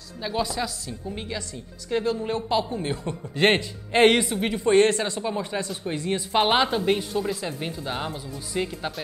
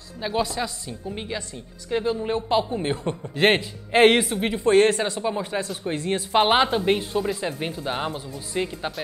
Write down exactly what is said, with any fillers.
O negócio é assim, comigo é assim. Escreveu, não leu, o pau comeu. Gente, é isso, o vídeo foi esse, era só pra mostrar essas coisinhas. Falar também sobre esse evento da Amazon, você que tá